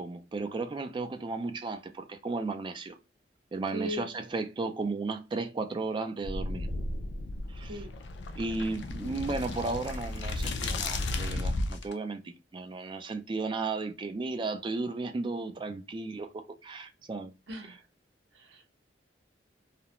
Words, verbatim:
tomo, pero creo que me lo tengo que tomar mucho antes porque es como el magnesio. El magnesio Sí, hace efecto como unas tres cuatro horas antes de dormir. sí. Y mm, bueno, por ahora no, no he sentido nada, de verdad, no te voy a mentir. No, no, no he sentido nada de que, mira, estoy durmiendo tranquilo, ¿sabes?